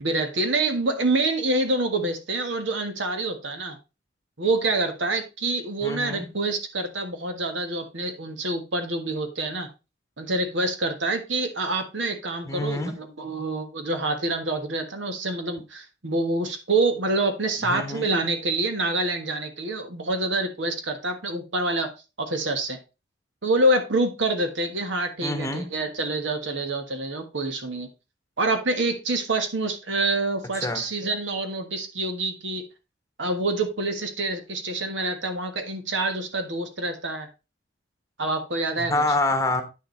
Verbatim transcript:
भी रहती है, नहीं मेन यही दोनों को भेजते हैं। और जो अंसारी होता है ना, वो क्या करता है कि वो ना हम्म रिक्वेस्ट करता है बहुत ज्यादा, जो अपने उनसे ऊपर जो भी होते हैं ना, उनसे रिक्वेस्ट करता है कि आ- आप ना एक काम करो, हम्म मतलब वो जो हाथीराम चौधरी रहता है ना, उससे मतलब वो उसको मतलब अपने साथ हम्म मिलाने के लिए, नागालैंड जाने के लिए बहुत ज्यादा रिक्वेस्ट करता है अपने ऊपर वाले ऑफिसर से। तो वो लोग अप्रूव कर देते हैं कि हाँ ठीक है हम्म ठीक है, चले जाओ चले जाओ चले जाओ, कोई इशू नहीं है। और आपने एक चीज फर्स्ट अच्छा फर्स्ट सीजन में और नोटिस की होगी कि अ, वो जो पुलिस स्टे, स्टेशन में रहता है, वहां का इंचार्ज उसका दोस्त रहता है। अब आपको याद है हाँ कुछ? हाँ हाँ